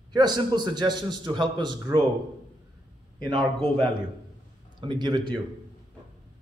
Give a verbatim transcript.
Here are simple suggestions to help us grow in our Go value. Let me give it to you.